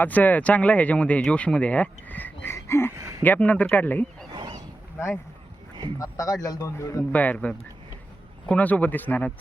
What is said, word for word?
आज चांगला आहे ह्याच्यामध्ये जोशमध्ये आहे. गॅप नंतर काढलं की नाही, आत्ता काढलेलं दोन दिवस. बरं बरं. कुणासोबत दिसणार आज?